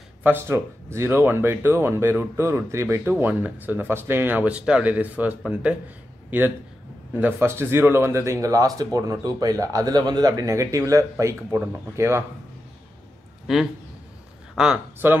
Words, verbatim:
First row zero one by two one by root two root three by two one. So இந்த first line நான் வச்சிட்டு அப்படியே reverse பண்ணிட்டு இத இந்த first zero ல வந்தது இங்க லாஸ்ட் போடணும் two pi ல அதுல வந்தது அப்படியே நெகட்டிவ்ல pi க்கு போடணும் ஓகேவா ம் ஆ சொல்ல